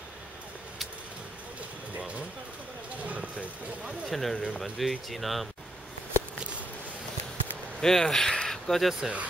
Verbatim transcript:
네. 채널을 만들지나 예, 꺼졌어요.